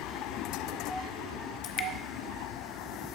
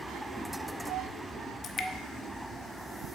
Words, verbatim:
(no speech)